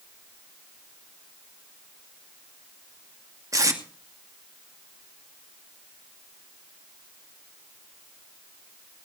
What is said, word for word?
(no speech)